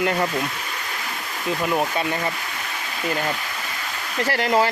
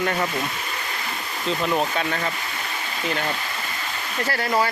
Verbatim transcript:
นะครับผมคือผนวกกันนะครับนี่นะครับไม่ใช่น้อยๆ